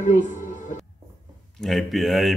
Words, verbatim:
Hey, hey.